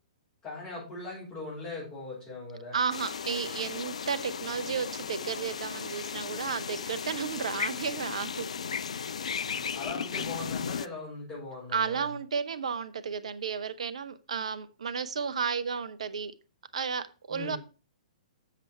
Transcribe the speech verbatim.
కానీ అప్పుడులాగా ఇప్పుడు ఉండలేకపోవచ్చేమో గదా! ఆహా! ఎ ఎంత టెక్నాలజీ వచ్చి దగ్గర చేద్దామని చూసినా గూడా, ఆ దగ్గరతనం రానే రాదు. అలా ఉంటే బావుందంటారా? ఇలా ఉంటే అలా బావుందంటారా? ఉంటేనే బావుంటది గదండీ! ఎవరికైనా ఆహ్, మనసు హాయిగా ఉంటది. ఆహ్, ఒళ్ళో హ్మ్.